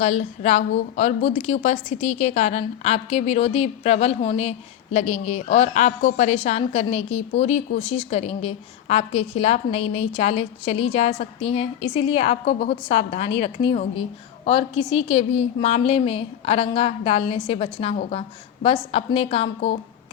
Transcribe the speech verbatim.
मंगल, राहु और बुध की उपस्थिति के कारण आपके विरोधी प्रबल होने लगेंगे और आपको परेशान करने की पूरी कोशिश करेंगे। आपके खिलाफ नई नई चालें चली जा सकती हैं, इसीलिए आपको बहुत सावधानी रखनी होगी और किसी के भी मामले में अड़ंगा डालने से बचना होगा। बस अपने काम को